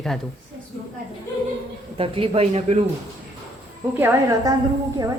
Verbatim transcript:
ખાધું તકલીફ ભાઈ ને પેલું શું કહેવાય રતાંદરું શું કહેવાય